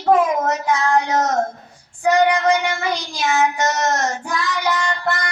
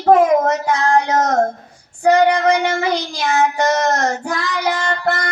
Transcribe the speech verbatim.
भोवताल श्रावण महिन्यात झाला